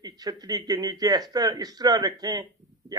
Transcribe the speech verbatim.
छतरी के नीचे इस तरह इस तरह रखें कि